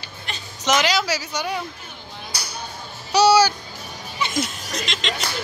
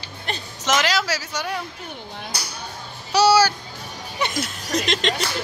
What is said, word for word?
Slow down, baby, slow down. Forward.